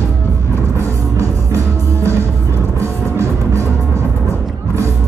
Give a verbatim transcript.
(no speech)